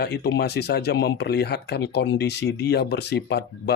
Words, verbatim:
itu masih saja memperlihatkan kondisi dia bersifat